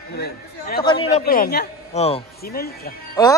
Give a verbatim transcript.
Ito kanina pa yan. Oh. Si Mel. Oh.